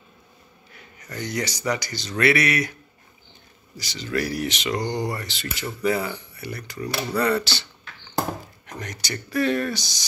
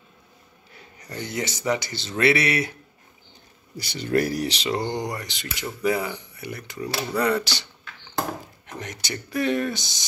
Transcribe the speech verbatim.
Uh, yes, that is ready. This is ready, so I switch off there. I like to remove that, and I take this.